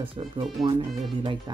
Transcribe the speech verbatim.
That's a good one. I really like that.